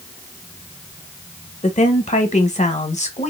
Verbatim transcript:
The thin piping sound squeaked